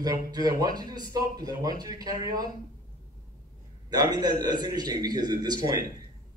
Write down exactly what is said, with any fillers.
Do they, do they want you to stop? Do they want you to carry on? No, I mean, that, that's interesting because at this point,